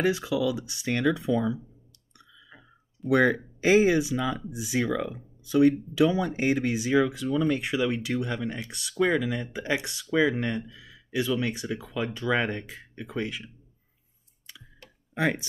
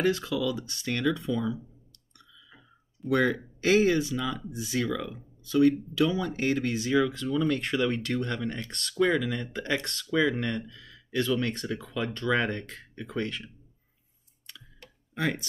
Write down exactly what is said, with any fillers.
That is called standard form, where a is not zero. So we don't want a to be zero because we want to make sure that we do have an x squared in it. The x squared in it is what makes it a quadratic equation. All right.